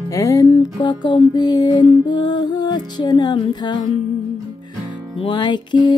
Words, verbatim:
Em qua công viên bước chân âm thầm, ngoài kia